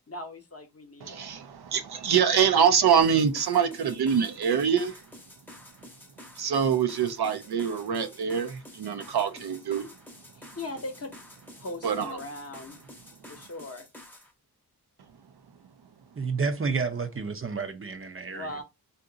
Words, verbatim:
Now he's like, we need it. Yeah, and also, I mean, somebody could have been in the area. So it was just like they were right there, you know, and the call came through. Yeah, they could post but, um, around, for sure. You definitely got lucky with somebody being in the area. Well,